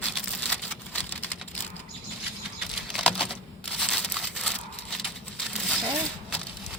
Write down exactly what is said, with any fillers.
Okay.